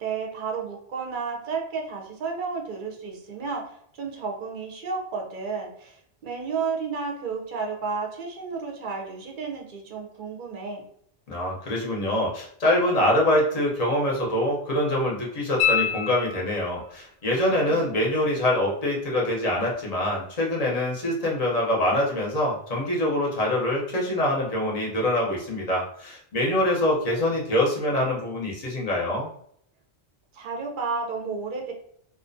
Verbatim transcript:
네, 바로 묻거나 짧게 다시 설명을 들을 수 있으면 좀 적응이 쉬웠거든. 매뉴얼이나 교육 자료가 최신으로 잘 유지되는지 좀 궁금해. 아, 그러시군요. 짧은 아르바이트 경험에서도 그런 점을 느끼셨다니 공감이 되네요. 예전에는 매뉴얼이 잘 업데이트가 되지 않았지만, 최근에는 시스템 변화가 많아지면서 정기적으로 자료를 최신화하는 병원이 늘어나고 있습니다. 매뉴얼에서 개선이 되었으면 하는 부분이 있으신가요? 자료가 너무 오래돼